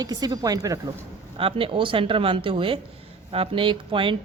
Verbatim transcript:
किसी भी पॉइंट पे रख लो। आपने ओ सेंटर मानते हुए आपने एक पॉइंट